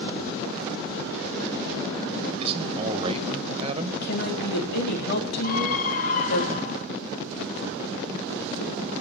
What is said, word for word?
Isn't all right, Adam? Can I be of any help to you? Or